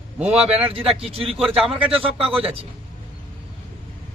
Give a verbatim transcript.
মহুয়া ব্যানার্জিরা কি চুরি করেছে, আমার কাছে সব কাগজ আছে।